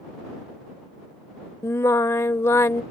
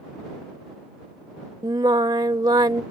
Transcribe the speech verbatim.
My lunch